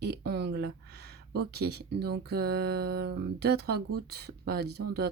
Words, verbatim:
et ongles. Ok, donc euh, deux à trois gouttes, bah disons deux à